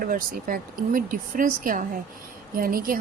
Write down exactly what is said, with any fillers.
adverse effect, इनमें difference क्या है, यानी कि